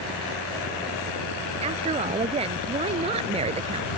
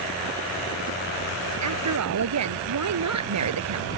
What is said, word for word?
After all, again, why not marry the Count?